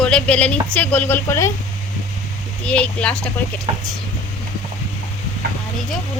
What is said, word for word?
করে বেলে নিচ্ছে গোল গোল করে, দিয়ে এই গ্লাসটা করে কেটে নিচ্ছে। আর এই যে